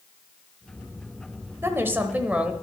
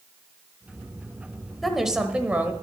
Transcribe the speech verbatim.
Then there's something wrong